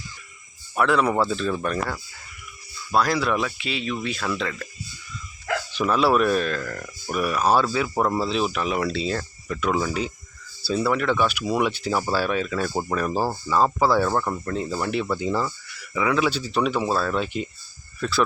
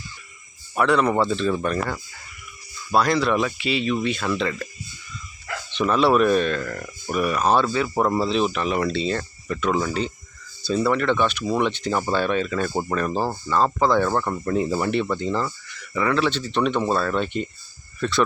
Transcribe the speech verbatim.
அடுத்து நம்ம பார்த்துட்டு இருக்கிறது பாருங்கள், மஹேந்திராவில் கேயூவி ஹண்ட்ரட். ஸோ நல்ல ஒரு ஒரு ஆறு பேர் போகிற மாதிரி ஒரு நல்ல வண்டிங்க, பெட்ரோல் வண்டி. ஸோ இந்த வண்டியோட காஸ்ட் மூணு லட்சத்தி நாற்பதாயிரரூவா ஏற்கனவே கோட் பண்ணியிருந்தோம். நாற்பதாயிரரூபா கம்மி பண்ணி இந்த வண்டியை பார்த்திங்கன்னா ரெண்டு லட்சத்தி தொண்ணூற்றி ஒம்பதாயிரரூவாய்க்கு ஃபிக்ஸட்